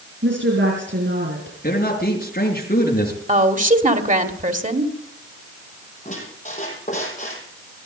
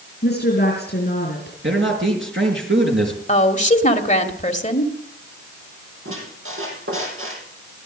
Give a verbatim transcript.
Mister Baxter nodded. Better not to eat strange food in this. Oh, she's not a grand person.